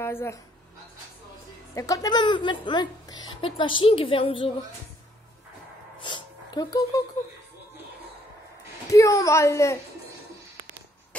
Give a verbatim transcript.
Also, der kommt immer mit, mit, mit Maschinengewehr und so. Guck, guck, guck, guck. Pium, alle.